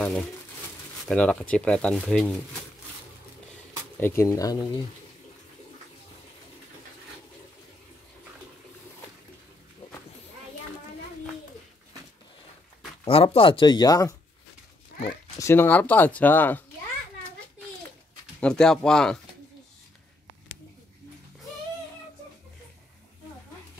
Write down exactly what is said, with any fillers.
Nih, ben ora kecipretan banyu. Iki anu iki. Ngarep tuh aja ya. Sini ngarep tuh aja. Ya, ngerti. Ngerti apa?